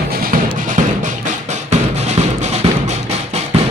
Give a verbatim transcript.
(no speech)